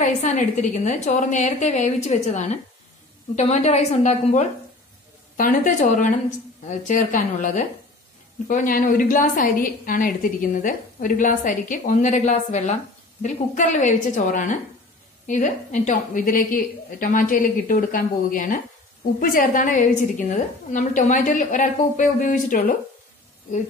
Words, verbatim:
റൈസാണ് എടുത്തിരിക്കുന്നത്. ചോറ് നേരത്തെ വേവിച്ച് വെച്ചതാണ്. ടൊമാറ്റോ റൈസ് ഉണ്ടാക്കുമ്പോൾ തണുത്ത ചോറ് വേണം ചേർക്കാനുള്ളത്. ഇപ്പോൾ ഞാൻ ഒരു ഗ്ലാസ് അരി ആണ് എടുത്തിരിക്കുന്നത്. ഒരു ഗ്ലാസ് അരിക്ക് ഒന്നര ഗ്ലാസ് വെള്ളം. ഇതിൽ കുക്കറിൽ വേവിച്ച ചോറാണ് ഇത്. ഇതിലേക്ക് ടൊമാറ്റോയിലേക്ക് ഇട്ട് കൊടുക്കാൻ പോവുകയാണ്. ഉപ്പ് ചേർത്താണ് വേവിച്ചിരിക്കുന്നത്. നമ്മൾ ടൊമാറ്റോയിൽ ഒരല്പം ഉപ്പേ ഉപയോഗിച്ചിട്ടുള്ളൂ.